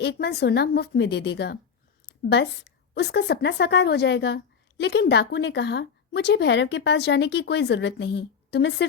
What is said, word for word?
एक मन सोना मुफ्त में दे देगा, बस उसका सपना साकार हो जाएगा। लेकिन डाकू ने कहा, मुझे भैरव के पास जाने की कोई ज़रूरत नहीं, तुम्हें सिर्फ